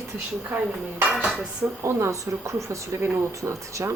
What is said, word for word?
taşım kaynamaya başlasın. Ondan sonra kuru fasulye ve nohutunu atacağım.